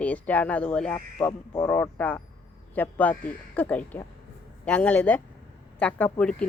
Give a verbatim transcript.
ടേസ്റ്റാണ്. അതുപോലെ അപ്പം, പൊറോട്ട, ചപ്പാത്തി ഒക്കെ കഴിക്കാം. ഞങ്ങളിത് ചക്കപ്പുഴുക്കിന്